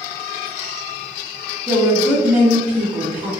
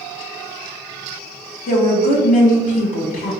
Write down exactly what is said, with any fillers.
There were a good many people